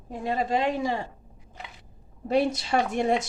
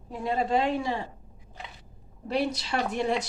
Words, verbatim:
يعني راه باينه باين شحال ديال هاد